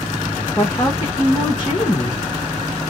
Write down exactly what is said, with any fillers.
But how did he know Jamie?